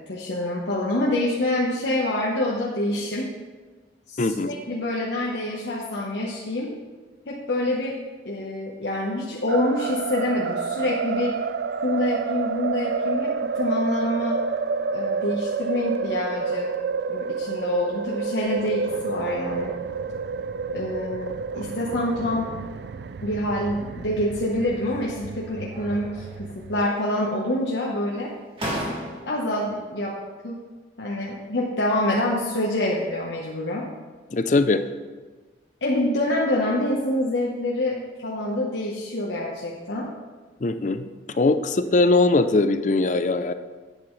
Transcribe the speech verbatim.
Taşınırım falan ama değişmeyen bir şey vardı, o da değişim. Hı hı. Sürekli böyle nerede yaşarsam yaşayayım hep böyle bir e, yani hiç olmuş hissedemedim. Sürekli bir şunu da yapayım, bunu da yapayım. Hep bir tamamlanma, e, değiştirme ihtiyacı içinde oldum. Tabii şeyle de ilgisi var yani. E, istesem tam bir halde getirebilirdim ama işte bir takım ekonomik kısıtlar falan olunca böyle az az yapıp hani hep devam eden bir sürece evriliyor mecburen. E tabii. E, dönem dönem de insanın zevkleri falan da değişiyor gerçekten. Hı hı. O kısıtların olmadığı bir dünyayı hayal